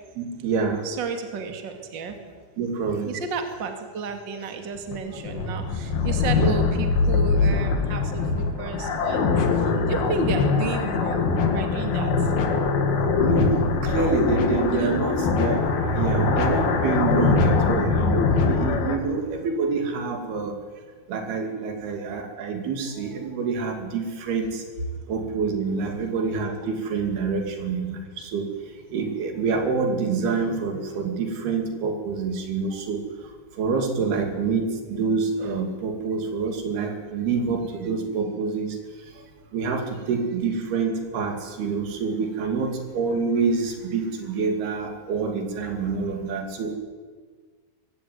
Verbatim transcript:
Yeah, Sorry to cut you short here. no You said problem. that particular thing that you just mentioned now. You said, oh, people um, have to focus on. Do you think they're doing wrong by doing that? Clearly, they, they, they are not, they're, yeah, they're not being wrong at all. You know, you know everybody have, uh, like I, like I, I, I do see, everybody have different purpose in life. Everybody have different direction in life. So if, we are all designed for, for different purposes, you know. So for us to like meet those uh, purpose, for us to like live up to those purposes, we have to take different paths, you know, so we cannot always be together all the time and all of that. So